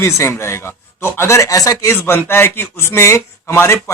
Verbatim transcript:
भी सेम रहेगा। तो अगर ऐसा केस बनता है कि उसमें हमारे